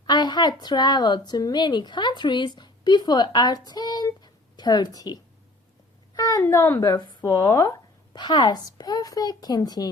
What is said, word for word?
I had traveled to many countries before I turned thirty. And number four, past perfect continuous.